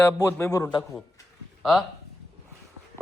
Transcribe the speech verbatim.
बोध मी भरून टाकू. हा